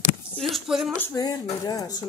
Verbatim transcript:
Los podemos ver, mirad. Son